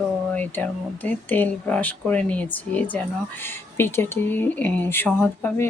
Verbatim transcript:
তো এটার মধ্যে তেল ব্রাশ করে নিয়েছি যেন পিঠাটি সহজভাবে